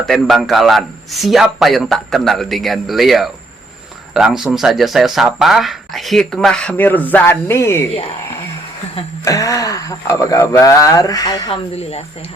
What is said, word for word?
Kabupaten Bangkalan. Siapa yang tak kenal dengan beliau? Langsung saja saya sapa Hikmah Mirzani. Ya. Apa kabar? Alhamdulillah sehat.